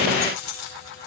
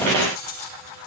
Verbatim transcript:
(no speech)